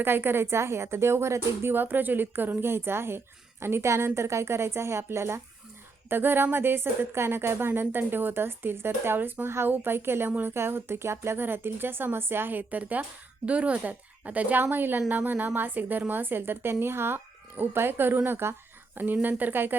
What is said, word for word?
काय करायचं आहे, आता देवघरात एक दिवा प्रज्वलित करून घ्यायचा आहे आणि त्यानंतर काय करायचं आहे आपल्याला, तर घरामध्ये सतत काय ना काय भांडण तंटे होत असतील तर त्यावेळेस मग हा उपाय केल्यामुळे काय होतं की आपल्या घरातील ज्या समस्या आहेत तर त्या दूर होतात. आता ज्या महिलांना म्हणा मासिक धर्म असेल तर त्यांनी हा उपाय करू नका. आणि नंतर काय